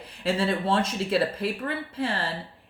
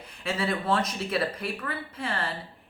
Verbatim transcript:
And then it wants you to get a paper and pen